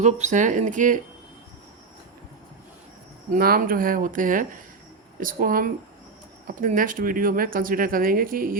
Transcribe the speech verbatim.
groups हैं, इनके नाम जो है होते हैं, इसको हम अपने नेक्स्ट वीडियो में कंसीडर करेंगे कि